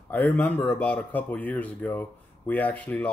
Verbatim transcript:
I remember about a couple years ago, we actually lost